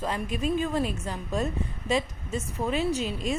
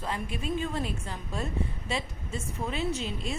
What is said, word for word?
So I am giving you one example that this foreign gene is